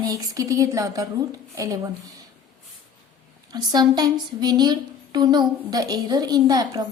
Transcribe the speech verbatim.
आणि एक्स किती घेतला होता, route eleven. Sometimes we need to know the error in the